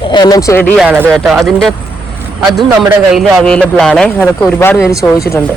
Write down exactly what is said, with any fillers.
എല്ലാം ചെടിയാണത് കേട്ടോ. അതിൻ്റെ അതും നമ്മുടെ കയ്യിൽ അവൈലബിൾ ആണ്. അതൊക്കെ ഒരുപാട് പേര് ചോദിച്ചിട്ടുണ്ട്.